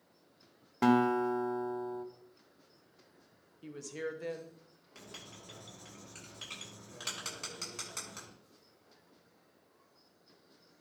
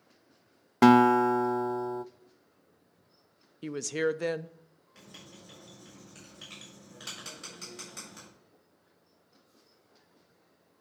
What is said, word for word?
He was here then.